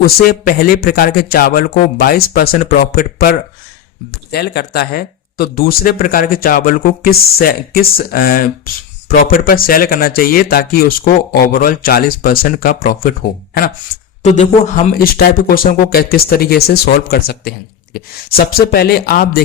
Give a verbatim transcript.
उसे पहले प्रकार के चावल को बाईस परसेंट प्रॉफिट पर सेल करता है तो दूसरे प्रकार के चावल को किस किस प्रॉफिट पर सेल करना चाहिए ताकि उसको ओवरऑल चालीस परसेंट का प्रॉफिट हो, है ना। तो देखो हम इस टाइप के क्वेश्चन को किस तरीके से सॉल्व कर सकते हैं। सबसे पहले आप